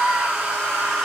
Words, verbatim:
(no speech)